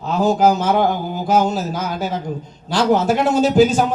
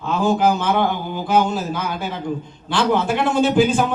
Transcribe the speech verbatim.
ఆహో కా మారా ఓకా ఉన్నది నా అంటే నాకు నాకు అంతకంటే ముందే పెళ్లి